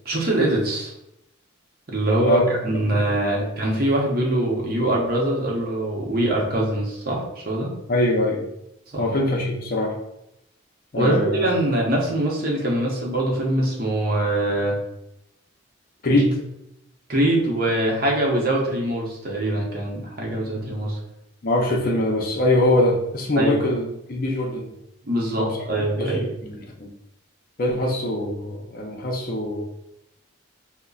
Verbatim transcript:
شفت الإيديتس اللي هو كان كان في واحد بيقول له you are brothers، قال له we are cousins، صح مش هو ده؟ ايوه ايوه. هو صح. فيلم فشيخ الصراحه. وده آه، تقريبا نفس الممثل اللي كان ممثل برضه فيلم اسمه كريد. كريد وحاجة without remorse، تقريبا كان حاجة without remorse. ما اعرفش الفيلم ده، بس ايوه هو ده اسمه أيوه مايكل بي جوردن. بالظبط، صراحه أيوه فشيخ. أيوه. فيلم حاسه، يعني حاسه